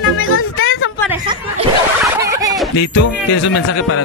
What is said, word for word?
Amigos, ¿ustedes son pareja? ¿Y tú? ¿Tienes un mensaje para